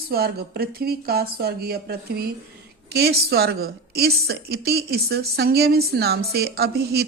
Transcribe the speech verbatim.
स्वर्ग, पृथ्वी का स्वर्ग या पृथ्वी के स्वर्ग, इस इति इस संज्ञा मीन्स नाम से अभिहित